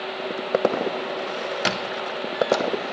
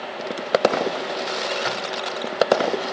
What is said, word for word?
(no speech)